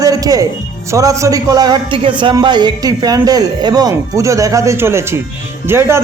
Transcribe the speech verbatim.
আপনাদেরকে সরাসরি কোলাঘাট থেকে শ্যাম ভাই একটি প্যান্ডেল এবং পুজো দেখাতে চলেছি, যেটা